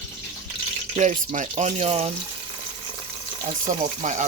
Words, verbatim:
Here is my onion and some of my